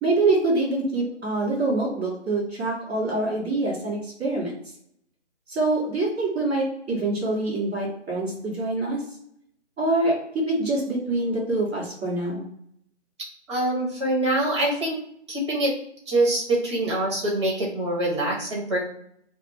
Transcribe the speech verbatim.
Maybe we could even keep a little notebook to track all our ideas and experiments. So, do you think we might eventually invite friends to join us? Or keep it just between the two of us for now? Um, for now, I think keeping it just between us would make it more relaxed and personal.